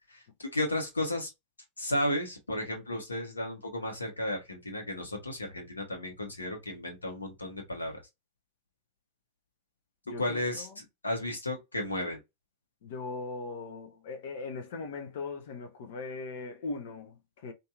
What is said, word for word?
¿Tú qué otras cosas sabes? Por ejemplo, ustedes están un poco más cerca de Argentina que nosotros y Argentina también considero que inventa un montón de palabras. ¿Tú Yo he visto, cuáles has visto que mueven? yo e- e- en este momento se me ocurre uno que